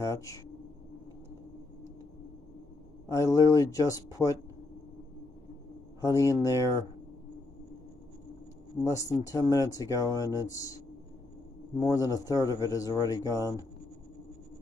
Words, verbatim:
patch. I literally just put honey in there less than ten minutes ago, and it's more than a third of it is already gone.